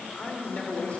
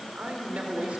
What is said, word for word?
high level